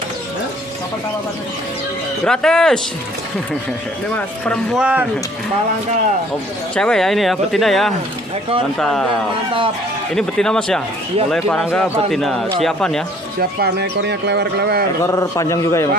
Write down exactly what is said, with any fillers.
Gratis. Ini Mas, perempuan Palangka. Oh, cewek ya ini ya, betina ya. Mantap. Mantap. Ini betina Mas ya? Iya, oleh Palangka betina. Siapan ya? Siapan, ekornya klewer-klewer. Ekor panjang juga ya Mas?